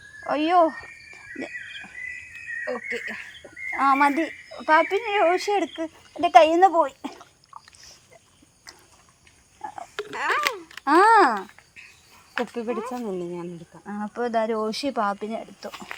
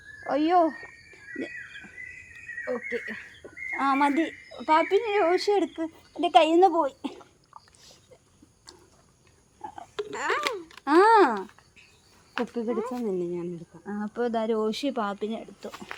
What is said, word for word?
അയ്യോ ഓക്കെ ആ മതി. പാപ്പിന് യോശി എടുക്ക്, എൻ്റെ കയ്യിൽ നിന്ന് പോയി. ആ കുപ്പി പിടിച്ചാൽ ഞാൻ എടുക്കാം. അപ്പോൾ ഇതാ രോഷി പാപ്പിനെ എടുത്തു.